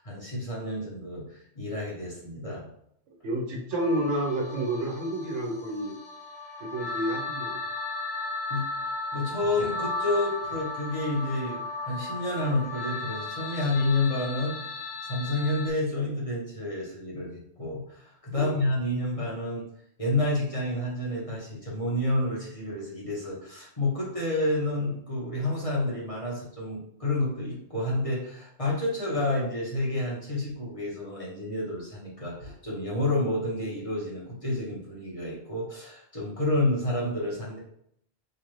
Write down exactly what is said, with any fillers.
한 십삼 년 정도 일하게 됐습니다. 요 직장 문화 같은 거는 한국이랑 거의 대동소이하거든요. 뭐 처음 그쪽 그게 이제 한 십 년 하는 프로젝트라서 처음에 한 이 년 반은 삼성현대 조인트벤처에서 일을 했고, 그 다음에 한 이 년 반은 옛날 직장인 한전에 다시 전문위원으로 취직을 해서 일해서, 뭐 그때는 그 우리 한국 사람들이 많아서 좀 그런 것도 있고 한데, 발주처가 이제 세계 한 칠십 국에서 온 엔지니어들을 사니까 좀 영어로 모든 게 이루어지는 국제적인 분위기가 있고 좀 그런 사람들을 상대